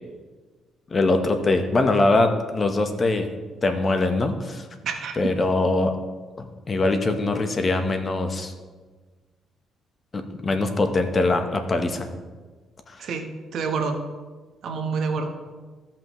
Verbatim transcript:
el otro te, bueno, la verdad, los dos te, te muelen, ¿no? Pero igual y Chuck Norris sería menos, menos potente la, la paliza. Sí, estoy de acuerdo. Estamos muy de acuerdo.